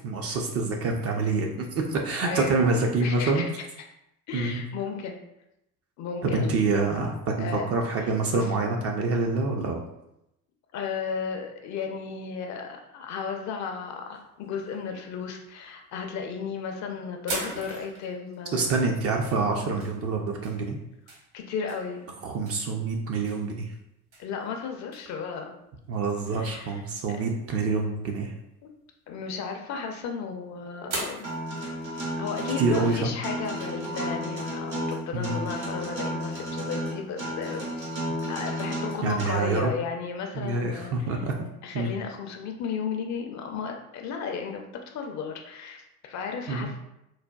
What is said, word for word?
مقصّصة الذكاء بتعملي إيه؟ بتقطعي أيوه. مساكين مثلًا؟ إمم. ممكن، طَب أنتِ ممكن. بت آآ مفكّرة في حاجة مثلًا معيّنة تعمليها لله والّا آآ يعني هاوزّع جزء من الفلوس، هتلاقيني مثلًا باروح دار أيتام بس استني أنتِ عارفة عشرة مليون دولار دول بكام جنيه؟ كتير أوي. خمسمية مليون جنيه. لأ ما تهزرش بقى. ما باهزرش خمسمية مليون جنيه. مش عارفة حاسة إنه هو أكيد كتير ما أوي صح؟ فيش حاجة بعيدة يعني عن ربنا إن إمم. أنا فعلًا ألاقي نفسي زي دي، بس آآ باحسّكم يعني يا واقعية، رب يعني ي مثلًا إمم. خلّينا خمسمية مليون جنيه ما ما لأ يعني أنت بتهزر، فعارف إمم. حس